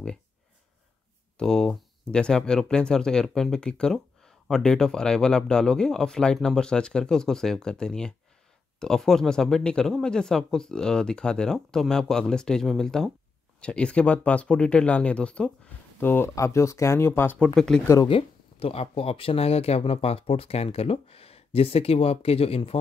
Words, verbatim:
तो जैसे आप एरोप्लेन से तो एरोप्लेन पे क्लिक करो और डेट ऑफ अराइवल आप डालोगे और फ्लाइट नंबर सर्च करके उसको सेव कर देनी है। तो ऑफकोर्स मैं सबमिट नहीं करूँगा, मैं जैसे आपको दिखा दे रहा हूँ। तो मैं आपको अगले स्टेज में मिलता हूँ। अच्छा, इसके बाद पासपोर्ट डिटेल डालनी है दोस्तों। तो आप जो स्कैन योर पासपोर्ट पे क्लिक करोगे तो आपको ऑप्शन आएगा कि आप अपना पासपोर्ट स्कैन कर लो, जिससे कि वो आपके जो इन्फॉर्म